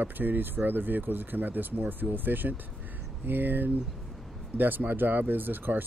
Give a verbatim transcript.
Opportunities for other vehicles to come out that's more fuel efficient, and that's my job as this car